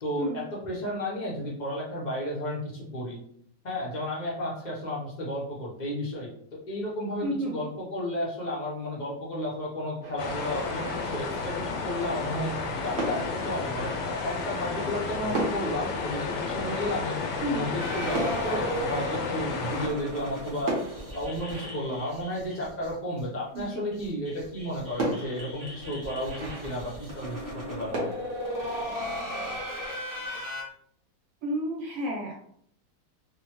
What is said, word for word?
তো হুম। এত প্রেশার না নিয়ে যদি পড়ালেখার বাইরে ধরেন কিছু করি, হ্যাঁ? যেমন আমি এখন আজকে আসলাম আপনার সাথে গল্প করতে এই বিষয়েই। তো এইরকম ভাবে হুম, কিছু হুম। গল্প করলে আসলে আমার মানে গল্প করলে অথবা কোনো খেলাধুলা অথবা কিছু এক্সট্রা কিছু করলে আমার মনে হয় কাজটা করতে অনেকটা অনেকটা পার্টিকুলার জন্য আমি করলাম। তো বেশি প্রেশার হলেই আমি হুম। মধ্যে একটু ব্যাঘাত করে হয়তো একটু ভিডিও দেখলাম অথবা আ অন্য কিছু করলাম। আমার মনে হয় যে চাপটা কমবে। তো আপনি জি। আসলে কি এটা কি মনে করেন যে এরকম কিছু করা উচিত কিনা বা কি সাজেস্ট করতে পারবেন? উম হ্যাঁ।